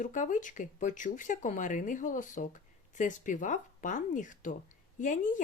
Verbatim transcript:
З рукавички почувся комариний голосок. Це співав пан Ніхто. Я ніяк